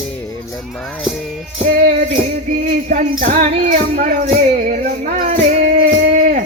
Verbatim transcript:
વેલ મારે એ દીદી સંતાણી અમર વેલ મારે